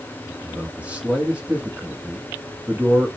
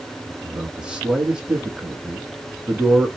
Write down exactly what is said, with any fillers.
Without the slightest difficulty, the door